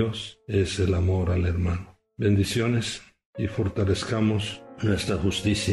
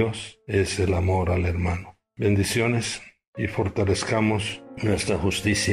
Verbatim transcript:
Dios es el amor al hermano. Bendiciones y fortalezcamos nuestra justicia.